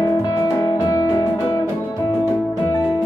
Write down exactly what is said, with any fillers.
(no speech)